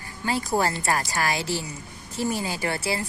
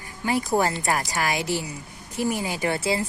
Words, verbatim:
ไม่ควรจะใช้ดินที่มีไนโตรเจน